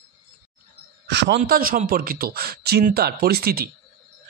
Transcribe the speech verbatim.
সন্তান সম্পর্কিত চিন্তার পরিস্থিতি